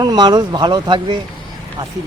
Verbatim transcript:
মানুষ ভালো থাকবে।